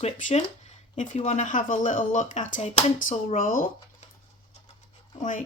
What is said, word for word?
description if you want to have a little look at a pencil roll like